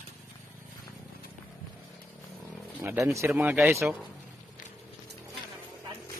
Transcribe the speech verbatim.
Mga dancer mga guys, oh.